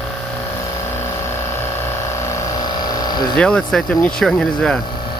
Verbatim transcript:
Сделать с этим ничего нельзя.